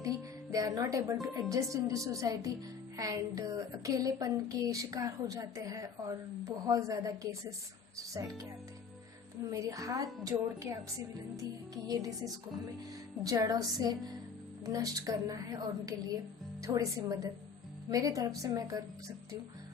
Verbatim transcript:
they are not able to adjust in the society and uh, अकेलेपन के शिकार हो जाते हैं और बहुत ज़्यादा केसेस सुसाइड के आते हैं। तो मेरी हाथ जोड़ के आपसे विनती है कि ये डिसीज़ को हमें जड़ों से नष्ट करना है और उनके लिए थोड़ी सी मदद मेरे तरफ से मैं कर सकती हूँ